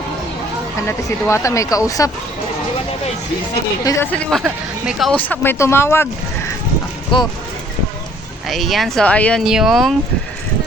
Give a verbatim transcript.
Hanapin si Diwata, may kausap. May kausap, may tumawag. Ako. Ayan, so ayun yung